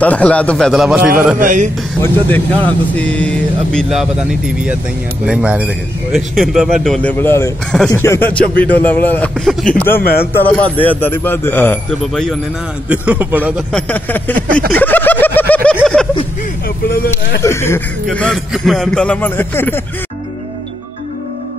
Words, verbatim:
ਤਾਂ ਲੈ ਤੂੰ ਫੈਸਲਾਬਾਦ ਹੀ ਪਰ ਭਾਈ ਉਹ ਚੋਂ ਦੇਖਿਆ ਹੋਣਾ ਤੁਸੀਂ ਅਬੀਲਾ ਪਤਾ ਨਹੀਂ ਟੀਵੀ ਏਦਾਂ ਹੀ ਆ ਨਹੀਂ ਮੈਂ ਨਹੀਂ ਦੇਖਿਆ ਕਹਿੰਦਾ ਮੈਂ ਡੋਲੇ ਬਣਾ ਲਏ ਕਹਿੰਦਾ ਛੱਬੀ ਡੋਲਾ ਬਣਾ ਲਾ ਕਹਿੰਦਾ ਮਿਹਨਤ ਵਾਲਾ ਬਣਦੇ ਏਦਾਂ ਨਹੀਂ ਬਣਦੇ ਤੇ ਬਾਬਾ ਜੀ ਉਹਨੇ ਨਾ ਬੜਾ ਤਾਂ ਆਪਣਾ ਤਾਂ ਕਹਿੰਦਾ ਮਿਹਨਤ ਵਾਲਾ ਬਣੇ